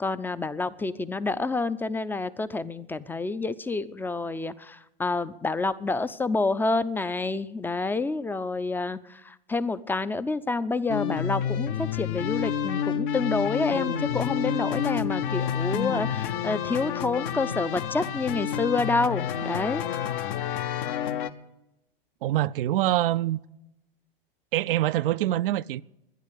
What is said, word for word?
Còn, à, Bảo Lộc thì thì nó đỡ hơn, cho nên là cơ thể mình cảm thấy dễ chịu. Rồi, ờ, Bảo Lộc đỡ xô bồ hơn này, đấy, rồi, à, thêm một cái nữa biết sao hông? Bây giờ Bảo Lộc cũng phát triển về du lịch cũng tương đối á em, chứ cũng hông đến nỗi nào mà, kiểu, ờ, ờ, thiếu thốn cơ sở vật chất như ngày xưa đâu, đấy. Ủa, mà, kiểu, ơ, em em ở thành phố Hồ Chí Minh á mà chị,